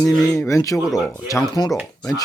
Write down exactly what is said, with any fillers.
님이 왼쪽으로 장풍으로 왼쪽